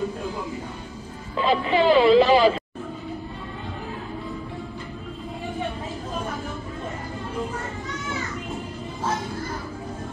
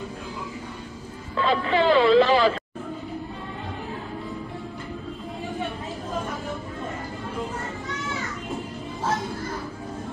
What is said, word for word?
억상으로 올라와서